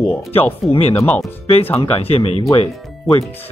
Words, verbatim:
我较负面的帽子。非常感谢每一位为此